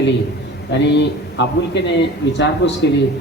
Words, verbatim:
त्यांनी आपुलकीने विचारपूस केली.